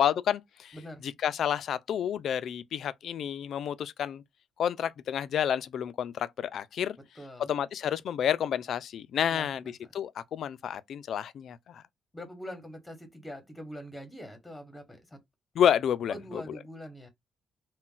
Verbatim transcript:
awal tuh kan, Bener. jika salah satu dari pihak ini memutuskan kontrak di tengah jalan sebelum kontrak berakhir, Betul. otomatis harus membayar kompensasi. Nah, Nah, di betul. situ aku manfaatin celahnya, Kak. Berapa bulan kompensasi? tiga tiga bulan gaji ya? Atau berapa ya? Sat dua dua oh bulan dua dua dua bulan. bulan ya?